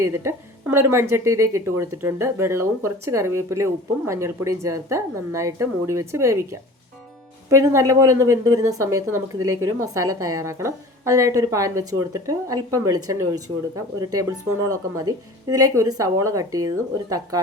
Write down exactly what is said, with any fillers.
ചെയ്തിട്ട് നമ്മളൊരു മൺചട്ടിയിലേക്ക് ഇട്ട് കൊടുത്തിട്ടുണ്ട്. വെള്ളവും കുറച്ച് കറിവേപ്പിലയും ഉപ്പും മഞ്ഞൾപ്പൊടിയും ചേർത്ത് നന്നായിട്ട് മൂടി വെച്ച് വേവിക്കാം. അപ്പോൾ ഇത് നല്ലപോലെ ഒന്ന് വെന്ത് വരുന്ന സമയത്ത് നമുക്കിതിലേക്കൊരു മസാല തയ്യാറാക്കണം. അതിനായിട്ടൊരു പാൻ വെച്ച് കൊടുത്തിട്ട് അല്പം വെളിച്ചെണ്ണ ഒഴിച്ചു കൊടുക്കാം. ഒരു ടേബിൾ സ്പൂണോളൊക്കെ മതി. ഇതിലേക്ക് ഒരു സവോള കട്ട് ചെയ്തതും ഒരു തക്കാളി